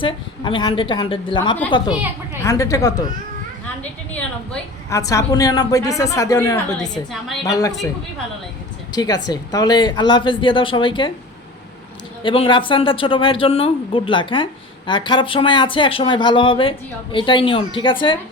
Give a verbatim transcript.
আমি হান্ড্রেডে হান্ড্রেড দিলাম। আপু কত? হান্ড্রেডে কত? আচ্ছা, আপু নিরানব্বই দিছে, সাদিয়া নিরানব্বই দিছে। ভালো লাগছে, ঠিক আছে। তাহলে আল্লাহ হাফেজ দিয়ে দাও সবাইকে, এবং রাফসানদার ছোটো ভাইয়ের জন্য গুড লাক। হ্যাঁ, খারাপ সময় আছে, এক সময় ভালো হবে, এটাই নিয়ম, ঠিক আছে।